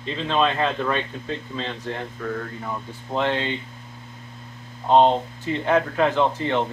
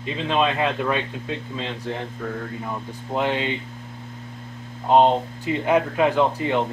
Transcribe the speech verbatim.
Even though I had the right config commands in for, you know, display, all, T advertise all T L V.